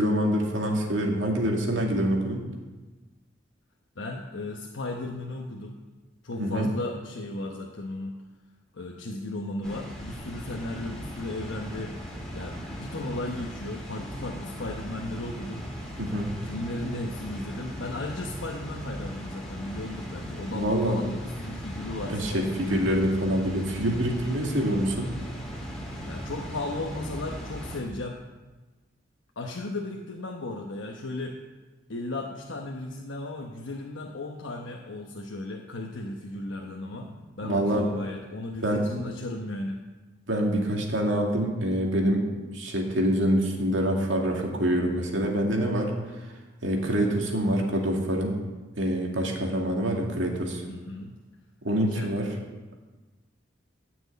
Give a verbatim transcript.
romanları falan severim. Hangileri? Sen hangilerini okudun? Ben e, Spider-Man'i okudum. Hı Çok hı. fazla şeyi var zaten onun. E, çizgi romanı var. Bir sürü senaryo, bir sürü evrende yani iki ton olay geçiyor. Farklı farklı Spider-Man'leri okudum. Hı hı. Filmlerin de hepsini izledim. Ben ayrıca Spider-Man hayranıyım zaten. Biliyordur belki. Obama Valla. falan figürü var. Yani şey figürlerini falan böyle. Figür biriktirmeyi seviyor musun? Yani çok pahalı olmasalar çok seveceğim. Aşırı da biriktirmem bu arada ya. Şöyle elli altmış tane biriksinler ama güzelinden on tane olsa şöyle kaliteli figürlerden ama ben okurum Valla gayet. Onu bir vitrin ben açarım yani. ben birkaç tane aldım. Ee, benim şey televizyonun üstünde raf var, rafa koyuyorum mesela. Bende ne var? Ee, Kratos'um var, God of War'ın ee, baş kahramanı var ya Kratos. Hı hı. Onunki var.